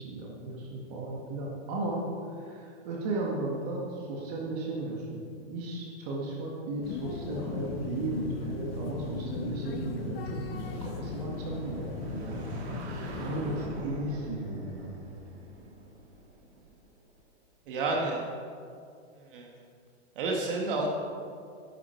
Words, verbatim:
için yapıyorsun falan filan. Ama öte yandan da sosyalleşemiyorsun. İş, çalışmak bir sosyal hayat değildir, evet, ama sosyalleşebilmenin çok güzel kapısını açar bir yer. Yani bilmiyorum, çok iyi hissediyorum ya. Yani, hımm. Evet, senin de